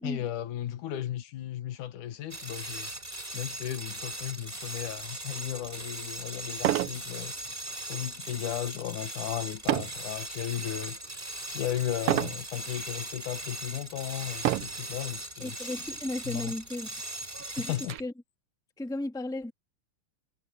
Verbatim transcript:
et heu, donc du coup, là, je m'y suis je m'y suis intéressé et puis, bah, j'ai bien kiffé. Donc de toute façon, je me prenais à à lire, heu, des on va dire des articles, heu, sur Wikipédia, sur machin, les pages, voilà, qu'il y a eu de qu'il y a eu, heu, enfin qui a été respecté un peu plus longtemps, heu, ces trucs-là, donc Et c'était sur toutes les voilà. nationalités, parce que parce que comme il parlait